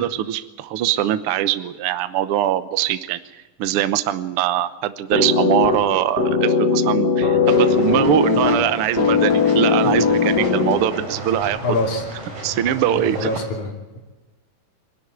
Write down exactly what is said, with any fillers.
تقدر تدوس في التخصص اللي انت عايزه، يعني موضوع بسيط يعني، مش زي مثلا حد دارس عمارة افرض مثلا ثبت في دماغه ان هو انا لا انا عايز مدني، لا انا عايز ميكانيكا، الموضوع بالنسبة له هياخد خلاص سنين ضوئية. خلاص كده